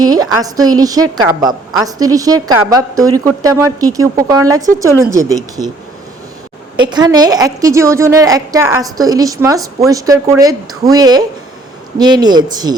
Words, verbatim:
আস্ত ইলিশের কাবাব। আস্ত ইলিশের কাবাব তৈরি করতে আমার কি কি উপকরণ লাগছে চলুন যে দেখি। এখানে এক কেজি ওজনের একটা আস্ত ইলিশ মাছ পরিষ্কার করে ধুয়ে নিয়ে নিয়েছি।